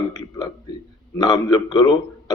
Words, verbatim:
की प्राप्ति। नाम जप करो,